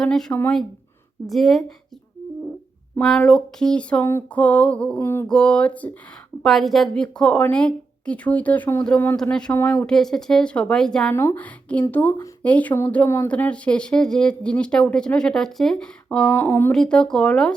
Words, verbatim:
অনেক সময় যে মা লক্ষ্মী, শঙ্খ, গজ, পারিজাত বৃক্ষ অনেক কিছুই তো সমুদ্র মন্থনের সময় উঠে এসেছে, সবাই জানো। কিন্তু এই সমুদ্র মন্থনের শেষে যে জিনিসটা উঠেছিল সেটা হচ্ছে অমৃত কলস।